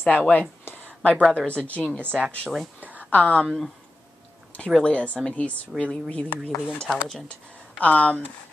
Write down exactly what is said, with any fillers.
that way. My brother is a genius, actually. Um, he really is. I mean, he's really, really, really intelligent. Um,